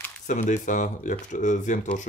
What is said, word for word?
seven days, a jak zjem to